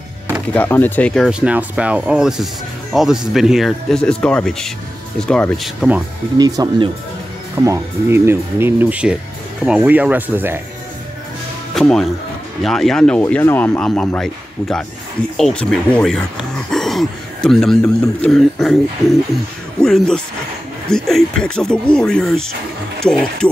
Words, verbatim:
You got Undertaker, Snout Spout. All this is all this has been here. This is garbage. It's garbage. Come on. We need something new. Come on. We need new. We need new shit. Come on. Where y'all wrestlers at? Come on. Y'all y'all know y'all know I'm I'm I'm right. We got the Ultimate Warrior. dum, dum, dum, dum, dum. We're in the the apex of the warriors. Talk to